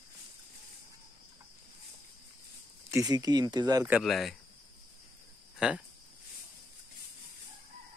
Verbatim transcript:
किसी की इंतजार कर रहा है, हाँ?